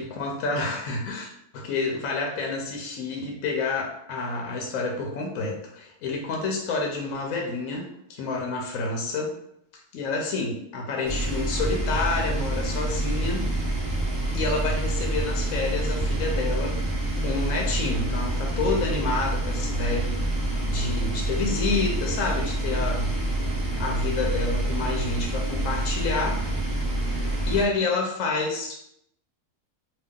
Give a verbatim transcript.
com a tela porque vale a pena assistir e pegar a a história por completo. Ele conta a história de uma velhinha que mora na França, e ela é assim, aparentemente solitária, mora sozinha, e ela vai receber nas férias a filha dela com um netinho. Então ela tá toda animada com essa ideia de de ter visita, sabe, de ter a a vida dela com mais gente pra compartilhar. E ali ela faz